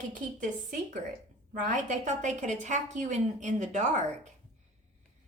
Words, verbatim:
could keep this secret, right? They thought they could attack you in, in the dark.